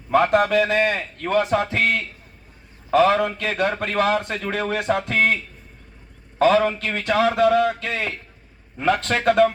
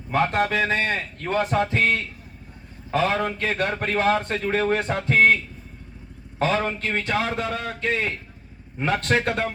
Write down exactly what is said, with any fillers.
माता बहनें, युवा साथी और उनके घर परिवार से जुड़े हुए साथी और उनकी विचारधारा के नक्शे कदम